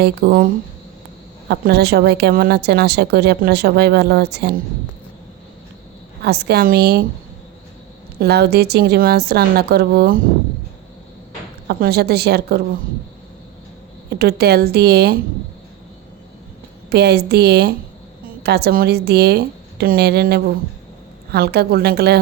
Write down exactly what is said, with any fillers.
আসসালামু আলাইকুম। আপনারা সবাই কেমন আছেন? আশা করি আপনারা সবাই ভালো আছেন। আজকে আমি লাউ দিয়ে চিংড়ি মাছ রান্না করব, আপনার সাথে শেয়ার করব। একটু তেল দিয়ে, পেঁয়াজ দিয়ে, কাঁচামরিচ দিয়ে একটু নেড়ে নেব, হালকা গোল্ডেন কালার